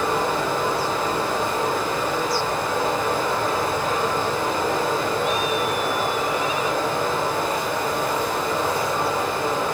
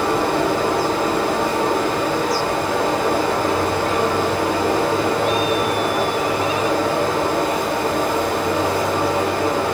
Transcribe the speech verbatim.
(no speech)